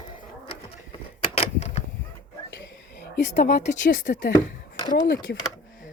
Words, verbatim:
І ставати чистити в кроликів